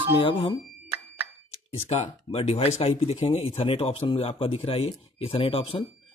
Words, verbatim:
इसमें अब हम इसका डिवाइस का आईपी देखेंगे। इथरनेट ऑप्शन आपका दिख रहा है, ये इथरनेट ऑप्शन।